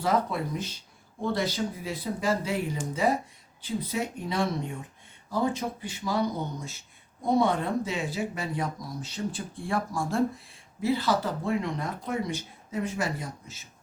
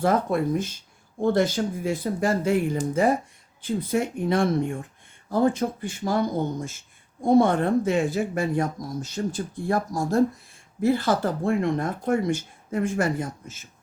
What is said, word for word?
koymuş. O da şimdi desin ben değilim de kimse inanmıyor. Ama çok pişman olmuş. Umarım diyecek ben yapmamışım. Çünkü yapmadım. Bir hata boynuna koymuş. Demiş ben yapmışım.